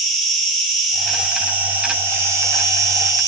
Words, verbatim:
(no speech)